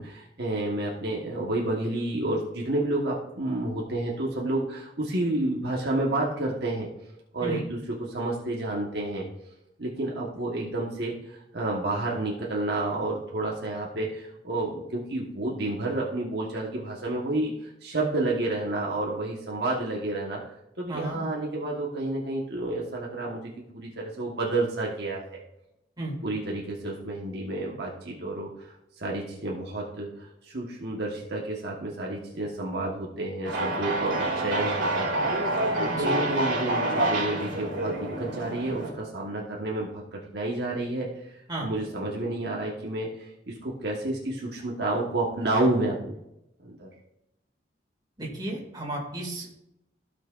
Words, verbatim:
ए, मैं अपने वही बघेली और जितने भी लोग आप उम, होते हैं तो सब लोग उसी भाषा में बात करते हैं और जी। एक-दूसरे को समझते जानते हैं। लेकिन अब वो एकदम से अ, बाहर निकलना और थोड़ा-सा यहाँ पे ओ क्योंकि वो दिन भर अपनी बोलचाल की भाषा में वही शब्द लगे रहना और वही संवाद लगे रहना, तो अभी हाँ। यहाँ आने के बाद वो कहीं न कहीं तो ऐसा लग रहा है मुझे कि पूरी तरह से वो बदल-सा गया है। हुँ। पूरी तरीके से उसमें हिंदी में बातचीत और वो सारी चीज़ें बहुत सूक्ष्मदर्शिता के साथ में सारी चीज़ें संवाद होते हैं, शब्दों का चयन होता है। तो कहीं जी। न कहीं मुझे ये चीज़ें देखिए बहुत दिक्कत जा रही है, उसका सामना करने में बहुत कठिनाई जा रही है। हाँ। मुझे समझ में नहीं आ रहा है कि मैं इसको कैसे इसकी सूक्ष्मताओं को अपनाऊँ मैं अपने अंदर? देखिए, हम आपकी इस